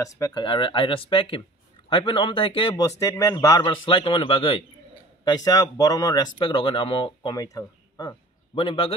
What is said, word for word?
respect I respect him haipun om taike bo statement bar bar slide tomon bagai kaisa borong no respect rogan amo komai thang ha boni bagai